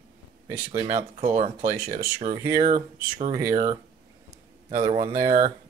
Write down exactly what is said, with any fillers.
basically mount the cooler in place. You had a screw here, screw here, another one there,